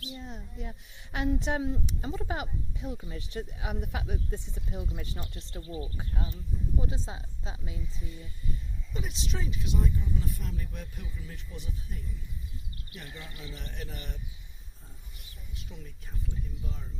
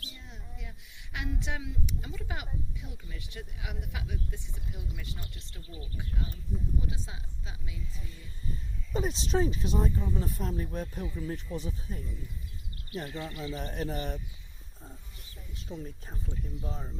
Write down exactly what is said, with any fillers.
Yeah, yeah. And um, and what about pilgrimage? Um, the fact that this is a pilgrimage, not just a walk. Um, what does that, that mean to you? Well, it's strange because I grew up in a family where pilgrimage was a thing. You know, I grew up in a, in a uh, strongly Catholic environment.